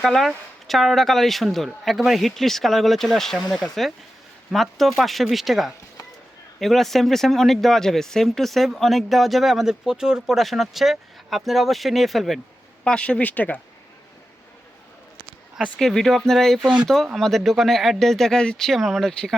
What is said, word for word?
Colour, চারোটা কালারই সুন্দর, একেবারে হিটলিস্ট কালারগুলো চলে আসছে আমাদের কাছে মাত্র পাঁচশো বিশ টাকা। এগুলো সেম টু সেম অনেক দেওয়া যাবে, সেম টু সেম অনেক দেওয়া যাবে। আমাদের প্রচুর প্রোডাকশন হচ্ছে, আপনারা অবশ্যই নিয়ে ফেলবেন। পাঁচশো বিশ টাকা। আজকে ভিডিও আপনারা এই পর্যন্ত। আমাদের দোকানের অ্যাড্রেস দেখা দিচ্ছি, আমার আমাদের ঠিকানা